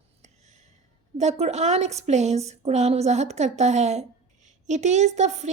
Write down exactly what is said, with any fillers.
The Quran explains, Quran वजाहत करता है, it is the free